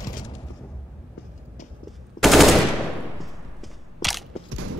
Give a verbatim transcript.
(no speech)